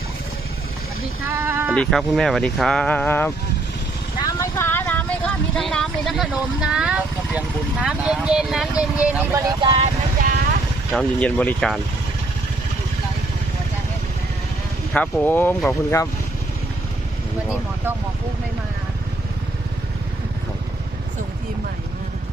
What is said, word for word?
สวัสดีครับสวัสดีครับคุณแม่สวัสดีครับน้ำไหมคะน้ำไหมคะมีทั้งน้ำมีทั้งขนมนะน้ำเย็นๆน้ำเย็นๆมีบริการนะจ๊ะน้ำเย็นๆบริการครับผมขอบคุณครับวันนี้หมอต้องหมอปุ๊กไม่มาส่งทีมใหม่